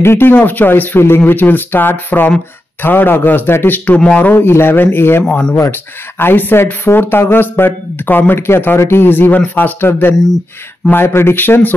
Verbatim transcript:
editing of choice filling, which will start from third August, that is tomorrow eleven A M onwards. I said fourth August, but the Comet Key Authority is even faster than my prediction. So